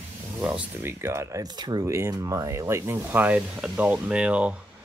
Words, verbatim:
Who else do we got? I threw in my Lightning Pied adult male,